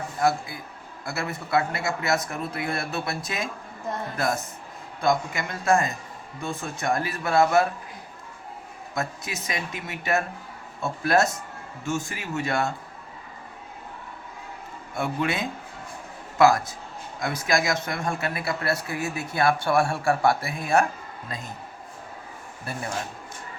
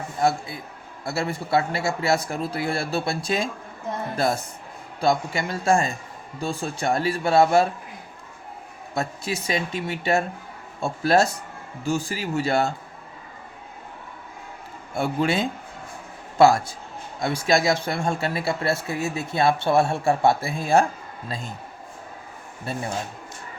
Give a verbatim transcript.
अगर मैं इसको काटने का प्रयास करूँ तो ये हो जाए दो पंचे दस, तो आपको क्या मिलता है दो सौ चालीस बराबर पच्चीस सेंटीमीटर और प्लस दूसरी भुजा और गुणे पाँच। अब इसके आगे आप स्वयं हल करने का प्रयास करिए, देखिए आप सवाल हल कर पाते हैं या नहीं। धन्यवाद।